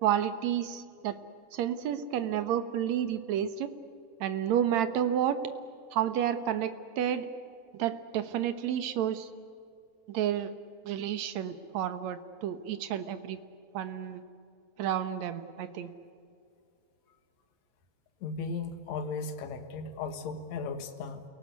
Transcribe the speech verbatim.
qualities that senses can never fully replaced, and no matter what, how they are connected, that definitely shows their relation forward to each and every one around them, I think. Being always connected also allows the